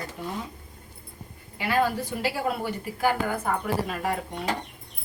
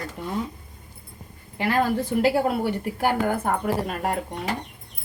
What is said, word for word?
இருக்கணும். ஏன்னா வந்து சுண்டைக்காய் குழம்பு கொஞ்சம் திக்காக இருந்தால் தான் சாப்பிட்றதுக்கு நல்லாயிருக்கும்.